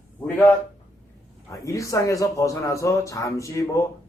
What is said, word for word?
우리가 일상에서 벗어나서 잠시 뭐